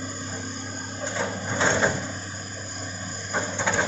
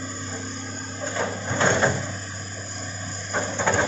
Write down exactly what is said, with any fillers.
(no speech)